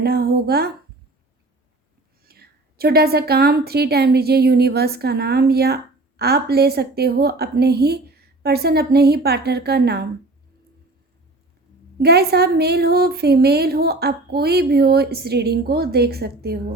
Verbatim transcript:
ना होगा। छोटा सा काम थ्री टाइम लीजिए यूनिवर्स का नाम, या आप ले सकते हो अपने ही पर्सन, अपने ही पार्टनर का नाम। गाइस आप मेल हो फीमेल हो, आप कोई भी हो इस रीडिंग को देख सकते हो।